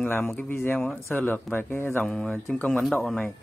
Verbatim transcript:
Làm một cái video sơ lược về cái dòng chim công Ấn Độ này.